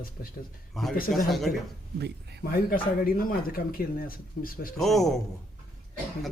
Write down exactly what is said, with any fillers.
स्पष्ट महाविकास आघाडीनं माझं काम केलं नाही असं मी स्पष्ट हो हो हो